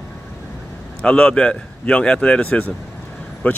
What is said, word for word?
I love that young athleticism.